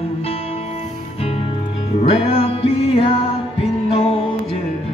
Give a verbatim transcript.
Wrap me up in all